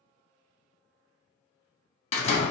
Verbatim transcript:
(no speech)